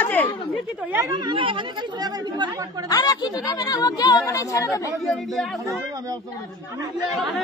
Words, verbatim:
আরে কিছু দেবে না, ও কে ওখানে ছেড়ে দেবে।